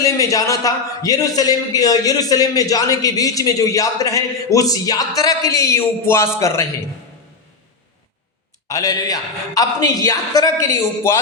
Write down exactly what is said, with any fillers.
में जाना था, यरूशलेम यरूशलेम में जाने के बीच में जो यात्रा है उस यात्रा के लिए ये उपवास कर रहे हैं। हालेलुया। अपनी यात्रा के लिए उपवास